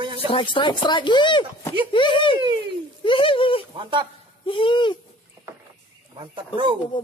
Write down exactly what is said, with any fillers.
Strike, strike, strike. Mantap. Mantap, bro.